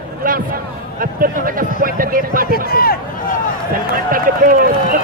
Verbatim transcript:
Last at the last point the game party. Salman Tabiko